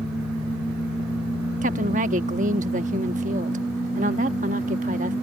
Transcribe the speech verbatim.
Captain Wragge gleaned the human field, and on that unoccupied